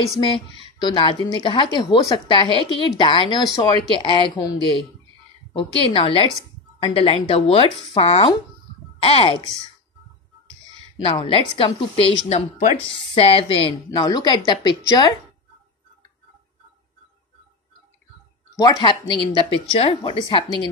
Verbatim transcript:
इसमें। तो नाज़िम ने कहा कि हो सकता है कि ये डायनासोर के एग होंगे। Okay, now let's underline the word found eggs. Now let's come to page number seven. Now look at the picture. What happening in the picture? What is happening in